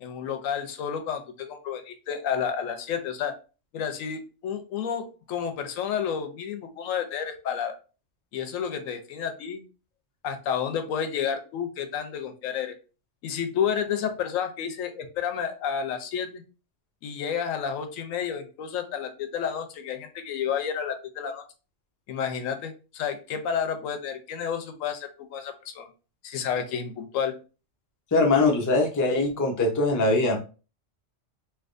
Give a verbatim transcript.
en un local solo cuando tú te comprometiste a, la, a las siete. O sea, mira, si un- uno como persona lo mínimo que uno debe tener es palabra. Y eso es lo que te define a ti, hasta dónde puedes llegar tú, qué tan de confiar eres. Y si tú eres de esas personas que dices, espérame a las siete y llegas a las ocho y media o incluso hasta las diez de la noche, que hay gente que llegó ayer a las diez de la noche, imagínate, o sea, qué palabra puede tener, qué negocio puedes hacer tú con esa persona si sabes que es impuntual. Sí, hermano, tú sabes que hay contextos en la vida